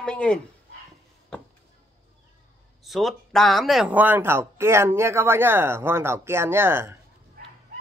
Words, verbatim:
mươi nghìn. Số tám này Hoàng Thảo Kèn nha các bác nhá. Hoàng Thảo Kèn nhá.